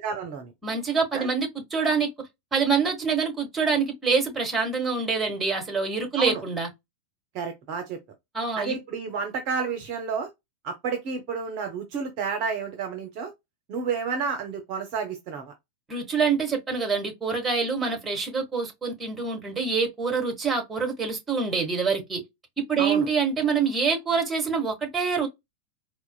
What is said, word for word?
ఆనందాన్ని. మంచిగా పది మంది కూర్చోడానికి కు పది మందొచ్చినా గాని కూర్చోడానికి ప్లేస్ ప్రశాంతంగా ఉండేదండి. అసలు ఇరుకు అవును. లేకుండా. కరెక్ట్. బా చెప్పావు. ఆ! అది ఇప్ ఇప్పుడు ఈ వంటకాల విషయంలో అప్పటికి ఇప్పుడు ఉన్న రుచులు తేడా ఏమిటి గమనించావు? నువ్వేమైనా అందు కొనసాగిస్తున్నావా? రుచులంటే చెప్పాను గదండీ! కూరగాయలు మనం ఫ్రెష్‌గా కోసుకొని తింటూ ఉంటుంటే, ఏ కూర రుచి ఆ కూరకు తెలుస్తూ ఉండేది ఇదివరకి. అవును. ఇప్పుడేంటి అంటే, మనం ఏ కూర చేసినా ఒకటే రు